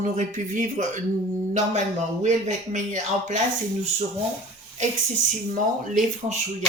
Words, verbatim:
On aurait pu vivre normalement. Oui, elle va être mise en place et nous serons excessivement les franchouillards.